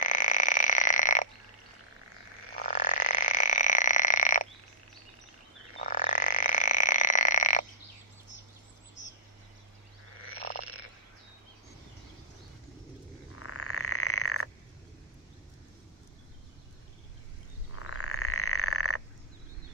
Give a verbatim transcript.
(no speech)